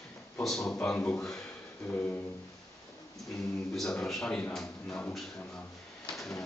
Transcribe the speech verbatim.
posłał Pan Bóg, by zapraszali na, na ucztę, na